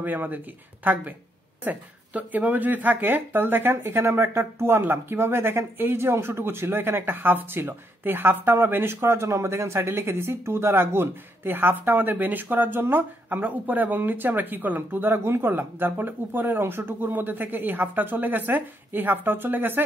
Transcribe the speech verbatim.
আমাদের কি থাকবে, ঠিক আছে। তো এভাবে যদি থাকে তাহলে দেখেন এখানে আমরা একটা টু আনলাম, কিভাবে দেখেন এই যে অংশটুকু ছিল এখানে একটা হাফ ছিল, তো এই হাফটা আমরা বেনিশ করার জন্য আমরা দেখেন সাইডে লিখে দিছি টু দ্বারা গুণ। তো এই হাফটা আমাদের বেনিশ করার জন্য আমরা উপরে এবং নিচে আমরা কি করলাম টু দ্বারা গুণ করলাম, যার ফলে উপরের অংশটুকুর মধ্যে থেকে এই হাফটা চলে গেছে, এই হাফটাও চলে গেছে,